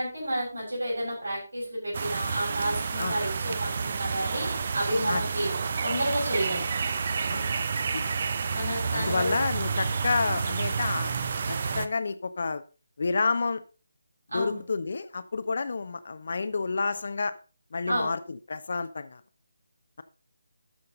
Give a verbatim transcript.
అంటే మనకు మధ్యలో ఏదైనా ప్రాక్టీస్లు పెట్టినా అవి మనకి తొందరగా చేయాలి. అందువల్ల నువ్వు చక్కగా ఖచ్చితంగా నీకు ఒక విరామం అవును. దొరుకుతుంది. అప్పుడు కూడా నువ్వు మ మైండ్ ఉల్లాసంగా మళ్ళీ అవును. మారుతుంది ప్రశాంతంగాను.